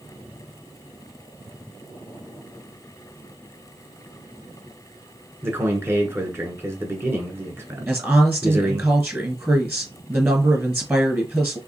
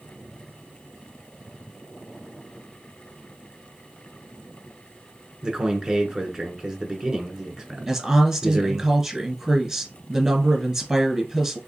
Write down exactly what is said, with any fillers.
The coin paid for the drink is the beginning of the expense. As honesty Misery. and culture increase, the number of inspired epistle